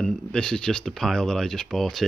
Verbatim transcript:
and this is just the pile that I just bought in.